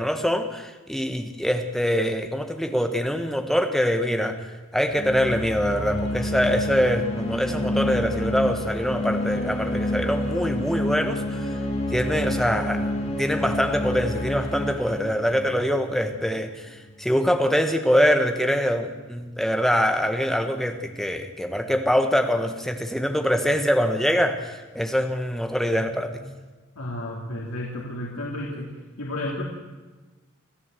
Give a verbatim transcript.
no lo son. Y este, ¿cómo te explico? Tiene un motor que, mira, hay que tenerle miedo, de verdad, porque esa, ese, esos motores de la Silverado salieron, aparte, aparte que salieron muy, muy buenos, tiene, o sea, tienen bastante potencia, tiene bastante poder, de verdad que te lo digo, porque este, si buscas potencia y poder, quieres, de verdad, alguien, algo que, que, que marque pauta cuando se se siente tu presencia, cuando llega, eso es un motor ideal para ti. Ah, perfecto, perfecto, Enrique. Y por ejemplo,